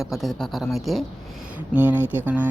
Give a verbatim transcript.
పద్ధతి ప్రకారం అయితే నేనైతే